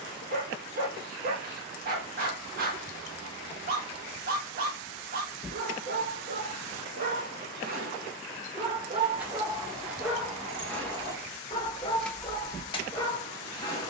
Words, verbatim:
(no speech)